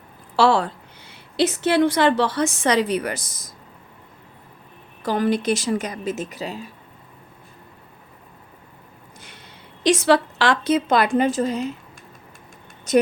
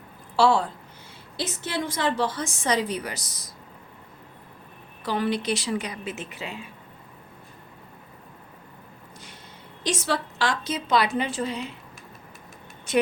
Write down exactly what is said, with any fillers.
और इसके अनुसार बहुत सारे व्यूअर्स कम्युनिकेशन गैप भी दिख रहे हैं। इस वक्त आपके पार्टनर जो है